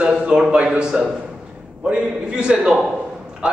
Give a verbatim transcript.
self-Lord by yourself. What if, if you say no?